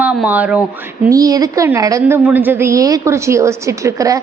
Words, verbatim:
மாறும். நீ எதுக்கு நடந்து முடிஞ்சதையே குறித்து யோசிச்சுட்டு இருக்கிற?